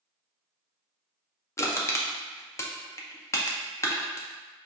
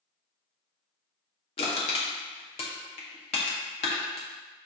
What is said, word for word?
(no speech)